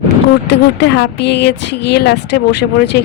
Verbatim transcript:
ঘুরতে ঘুরতে হাঁপিয়ে গেছি, গিয়ে লাস্টে বসে পড়েছি